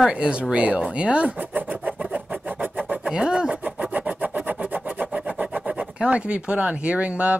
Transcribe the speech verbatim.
is real, yeah? Yeah? Kind of like if you put on hearing muffs.